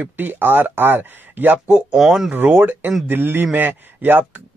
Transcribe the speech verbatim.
fifty are are, ये आपको on road इन दिल्ली में या आप